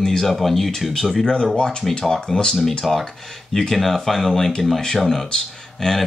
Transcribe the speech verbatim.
these up on YouTube. So if you'd rather watch me talk than listen to me talk, you can uh, find the link in my show notes. And if